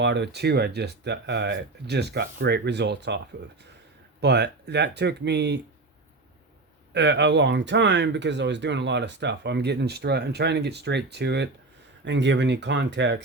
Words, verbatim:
Auto two I just uh, just got great results off of. But that took me a, a long time because I was doing a lot of stuff. I'm getting straight, I'm trying to get straight to it and giving you context